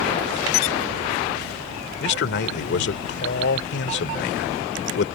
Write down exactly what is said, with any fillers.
Mister Knightley was a tall, handsome man with